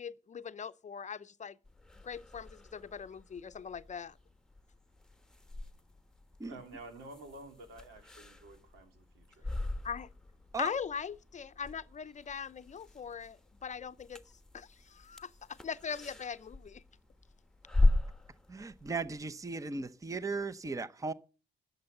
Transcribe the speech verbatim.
leave a note for. I was just like, great performances deserved a better movie or something like that. No, now I know I'm alone, but I actually enjoyed Crimes of the Future. I oh. I liked it. I'm not ready to die on the hill for it, but I don't think it's necessarily a bad movie. Now, did you see it in the theater? See it at home?